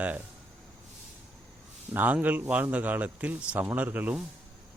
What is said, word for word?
நாங்கள் வாழ்ந்த காலத்தில் சமணர்களும்